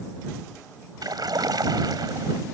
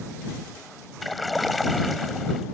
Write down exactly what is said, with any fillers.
(no speech)